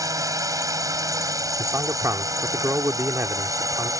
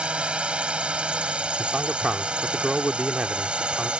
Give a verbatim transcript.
The song of promise, but the girl would be in evidence upon